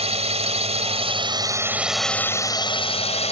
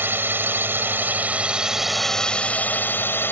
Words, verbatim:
(no speech)